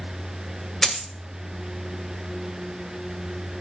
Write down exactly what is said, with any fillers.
(no speech)